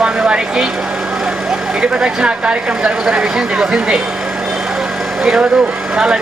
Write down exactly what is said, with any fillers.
స్వామి వారికి గిరి ప్రదక్షిణ కార్యక్రమం జరుగుతున్న విషయం తెలిసిందే. ఈరోజు చాలా